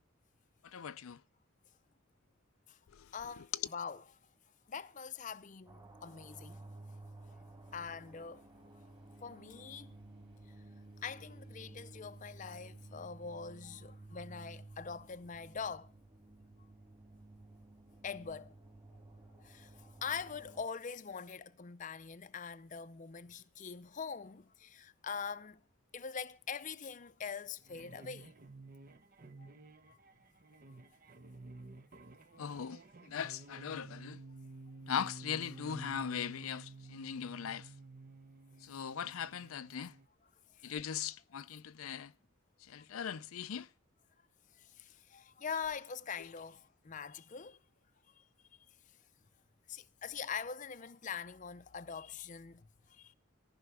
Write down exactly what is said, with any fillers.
What about you? Um, wow, that must have been amazing. And uh, for me, I think the greatest day of my life uh, was when I adopted my dog, Edward. I would always wanted a companion, and the moment he came home, um, it was like everything else faded away. Oh, that's adorable. Dogs really do have a way of changing your life. So, what happened that day? Did you just walk into the shelter and see him? Yeah, it was kind of magical. See, uh, see, I wasn't even planning on adoption